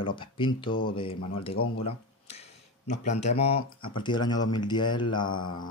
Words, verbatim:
López Pinto o de Manuel de Góngora, nos planteamos a partir del año dos mil diez la